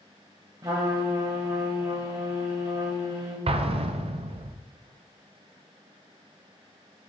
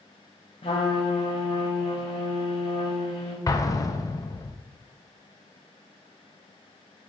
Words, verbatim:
(no speech)